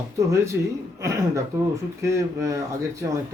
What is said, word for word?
তো হয়েছি, ডাক্তারবাবু ওষুধ খেয়ে আগের চেয়ে অনেকটা